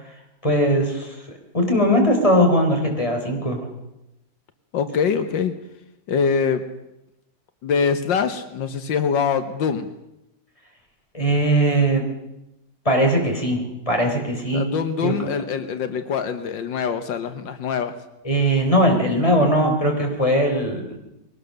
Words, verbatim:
Pues últimamente he estado jugando al G T A cinco. Ok, ok. Eh, de Slash, no sé si has jugado Doom. Eh, parece que sí, parece que O sea, sí. Doom, Yo Doom, el, creo. el, el de Play cua- el, el nuevo, o sea, las, las nuevas. Eh, no, el, el nuevo no, creo que fue el.